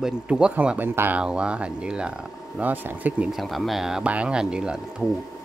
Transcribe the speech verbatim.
Bên Trung Quốc không, à bên Tàu hình như là nó sản xuất những sản phẩm mà bán hình như là thu